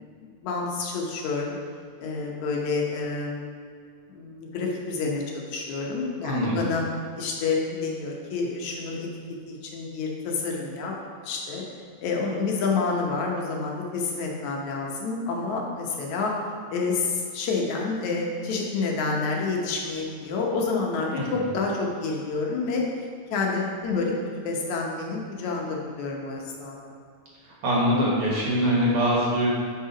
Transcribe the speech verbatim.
Bağımsız çalışıyorum. Eee, böyle, emm, ımm, grafik üzerine çalışıyorum. Hı Yani, hı. bana, işte, deniyor ki şunun etiketi için bir tasarım yap, işte. Eee, onun bir zamanı var. O zamanda teslim etmem lazım ama mesela, eee, s şeyden, eee, çeşitli nedenlerle yetişmeyebiliyor. O Hı zamanlarda çok, hı. daha çok geriliyorum ve kendimi böyle kötü beslenmenin kucağında buluyorum o esnada. Anladım. Ya, şimdi, hani, bazı